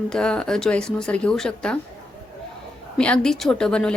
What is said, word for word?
तुमच्या चॉईसनुसार घेऊ शकता. मी अगदी छोटं बनवलं